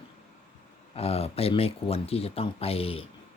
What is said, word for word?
เอ่อไปไม่ควรที่จะต้องไป